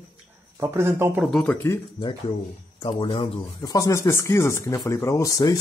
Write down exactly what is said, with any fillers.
para apresentar um produto aqui, né, que eu estava olhando. Eu faço minhas pesquisas, que nem eu falei para vocês.